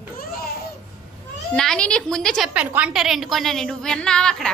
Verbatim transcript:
నాని నీకు ముందే చెప్పాను కొంట రెండు కొనని, నువ్వు విన్నావా అక్కడ?